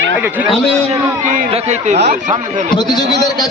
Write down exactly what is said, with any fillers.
আমি প্রতিযোগীদের কাছে